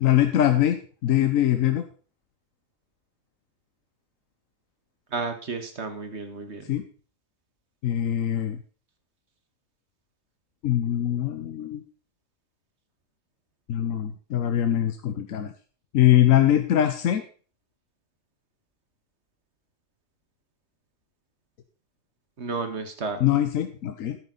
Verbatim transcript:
La letra D, D de dedo, Aquí está, muy bien, muy bien. ¿sí? Eh, mm, no, no, todavía me es complicada. Eh, la letra C, No, no está. no hay C, ok.